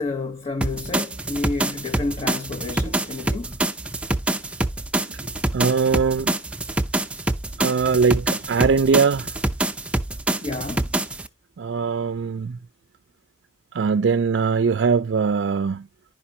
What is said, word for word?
uh, from your side, any different transportation, anything? Um, uh, like Air India, Yeah. um, uh, then uh, you have uh,